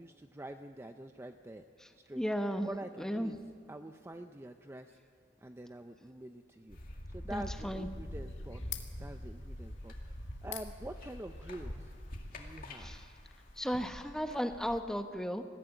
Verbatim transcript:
used to driving there. I just drive there straight. Yeah. What I can yeah. do is I will find the address and then I will email it to you. So that's, that's the fine. Ingredients box. That's the ingredients box. Um, what kind of grill do you have? So I have an outdoor grill.